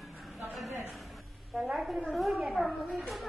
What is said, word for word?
Lalaki